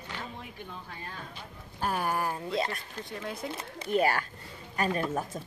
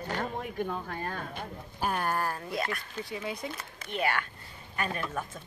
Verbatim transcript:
Um, which yeah. is pretty amazing. Yeah, and there are lots of